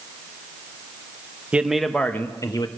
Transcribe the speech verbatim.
He had made a bargain, and he would